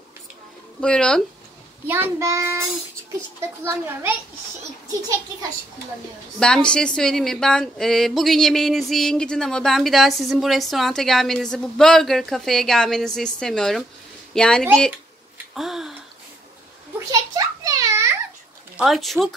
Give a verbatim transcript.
Buyurun. Yani ben küçük kaşıkta kullanmıyorum ve çiçekli kaşık kullanıyoruz. Ben bir şey söyleyeyim mi? Ben e, bugün yemeğinizi yiyin gidin ama ben bir daha sizin bu restoranta gelmenizi, bu burger kafeye gelmenizi istemiyorum. Yani ve... bir... Aa. Bu ketçap ne ya? Ay çok